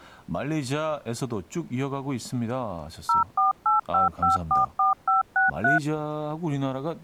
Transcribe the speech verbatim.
말레이시아에서도 쭉 이어가고 있습니다 하셨어요. 아, 감사합니다. 말레이시아하고 우리나라가